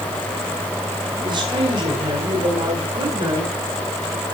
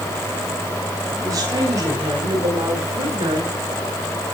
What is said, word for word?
The stranger had with a large footnote